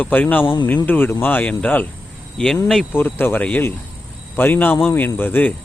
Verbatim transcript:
பரிணாமம் நின்று விடுமா என்றால் என்னை பொறுத்தவரையில் பரிணாமம் என்பது